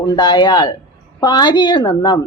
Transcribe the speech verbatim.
ഉണ്ടായാൽ ഭാര്യയിൽ നിന്നും